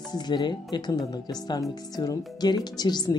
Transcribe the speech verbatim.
sizlere yakından da göstermek istiyorum. Gerek içerisindeki